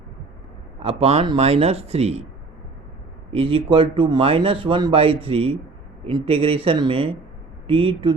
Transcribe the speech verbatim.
upon minus three is equal to minus one by three integration में T to